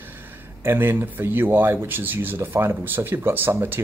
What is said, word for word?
And then for U I, which is user definable. So if you've got some material